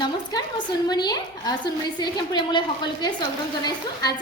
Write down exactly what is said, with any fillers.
নমস্কাৰ, মই সুনমণিয়ে সুনমণি চিৰি কেম্পুৰ মোলৈ সকলোকে স্বাগতম জনাইছোঁ।